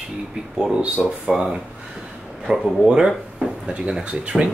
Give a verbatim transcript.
Big bottles of um, proper water that you can actually drink.